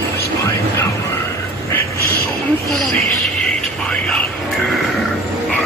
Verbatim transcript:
Use my power and so satiate my hunger.